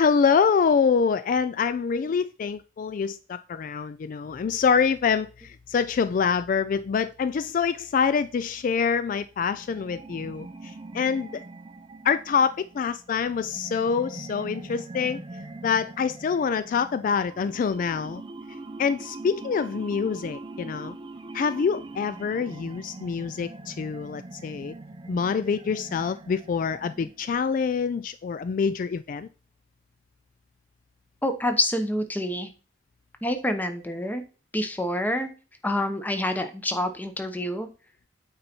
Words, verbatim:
Hello, and I'm really thankful you stuck around, you know. I'm sorry if I'm such a blabber, but, but I'm just so excited to share my passion with you. And our topic last time was so, so interesting that I still want to talk about it until now. And speaking of music, you know, have you ever used music to, let's say, motivate yourself before a big challenge or a major event? Oh, absolutely. I remember before um, I had a job interview.